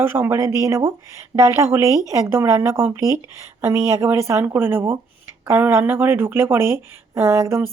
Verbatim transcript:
সম্বারে দিয়ে নেব। ডালটা হলেই একদম রান্না কমপ্লিট। আমি একেবারে স্নান করে নেব, কারণ রান্নাঘরে ঢুকলে পরে একদম